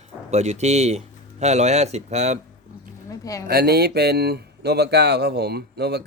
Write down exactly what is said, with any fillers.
เปิดอยู่ที่ห้าร้อยห้าสิบครับไม่แพงเลยอันนี้เป็นโนบะเก้าครับผมโนบะ